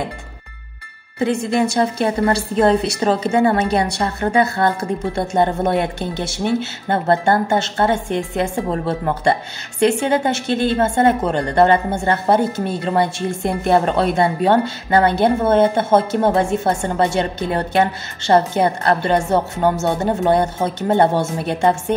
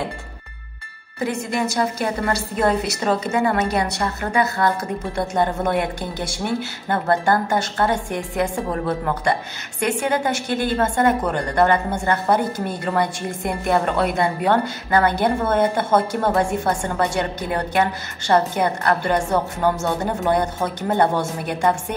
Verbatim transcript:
Prezident Shavkat Mirziyoyev ishtirokida Namangan shahrida Xalq deputatlari viloyat kengashining navbatdan tashqari sessiyasi bo'lib o'tmoqda. Sessiyada tashkiliy masala ko'rildi. Davlatimiz rahbari ikki ming yigirmanchi yil sentyabr oyidan buyon Namangan viloyati hokimi vazifasini bajarib kelayotgan Shavkat Abdurazzoqov nomzodini viloyat hokimi lavozimiga tavsiya